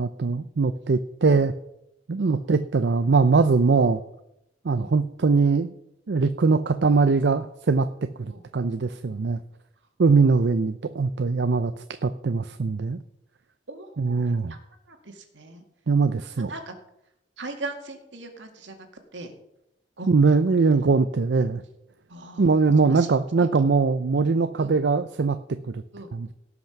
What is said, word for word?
あと乗っていって、乗っていったら、まあ、まずもう、あの、本当に陸の塊が迫ってくるって感じですよね。海の上にドーンと山が突き立ってますんで。おえー山なんですね。山ですあ、よ。なんか海岸線っていう感じじゃなくて、ゴンって降りね、てくる。ゴンって、ええああ、もう、もうなんか、珍しい。なんかもう森の壁が迫ってくるってうん。感じ。